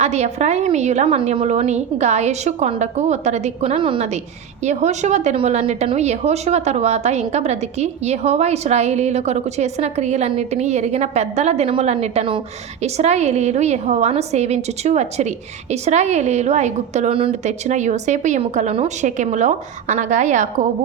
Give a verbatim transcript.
అది ఎఫ్రాయిమీయుల మన్యములోని గాయషు కొండకు ఉత్తర దిక్కున నున్నది. యెహోషువ దినములన్నిటను యెహోషువ తరువాత ఇంకా బ్రతికి యెహోవా ఇశ్రాయేలీయుల కొరకు చేసిన క్రియలన్నిటినీ ఎరిగిన పెద్దల దినములన్నిటను ఇశ్రాయేలీయులు యెహోవాను సేవించుచు వచ్చిరి. ఇశ్రాయేలీయులు ఐగుప్తులో నుండి తెచ్చిన యోసేపు ఎముకలను షెకెములో అనగా యాకోబు